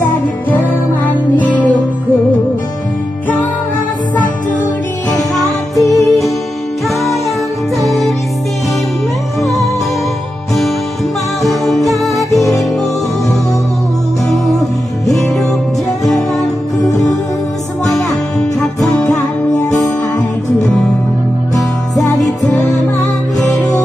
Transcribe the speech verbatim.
jadi teman hidupku. Kaulah satu di hati, kau yang teristimewa. Maukah dirimu hidup denganku? Semuanya katakan yes I do. Jadi teman